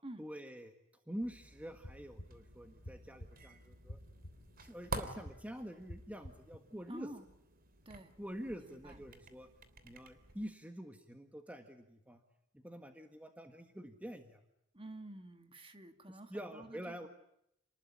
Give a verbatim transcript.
嗯。对，同时还有就是说你在家里边这样就是说，呃，要像个家的日样子，要过日子。哦，对。过日子那就是说你要衣食住行都在这个地方，你不能把这个地方当成一个旅店一样。嗯，是，可能很多要的回来